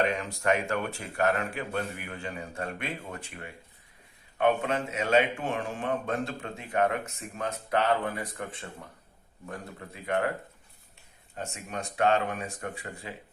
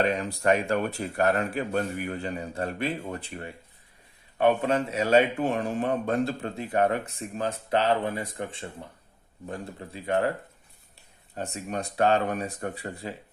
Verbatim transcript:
એમ સ્થાયીતા ઓછી, કારણ કે બંધ વિયોજન એન્થાલ્પી ઓછી હોય. આ ઉપરાંત એલઆઈ ટુ અણુમાં બંધ પ્રતિકારક સિગ્મા સ્ટાર વનેસ કક્ષકમાં બંધ પ્રતિકારક આ સિગ્મા સ્ટાર વનેસ કક્ષક છે